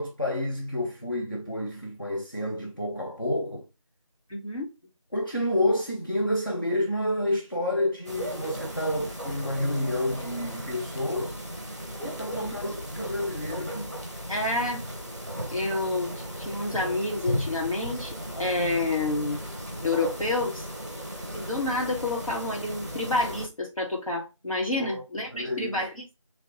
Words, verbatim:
Os países que eu fui, depois fui conhecendo de pouco a pouco, uhum. continuou seguindo essa mesma história de você estar em uma reunião de pessoas e estar contando música brasileira. É, eu tinha uns amigos antigamente, é, europeus, do nada colocavam ali tribalistas para tocar. Imagina? Lembra de tribalistas?